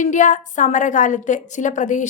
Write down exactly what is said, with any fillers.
India സമരകാലത്ത് ചില പ്രദേശ